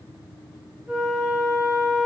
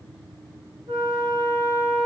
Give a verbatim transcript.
(no speech)